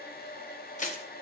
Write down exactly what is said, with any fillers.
(no speech)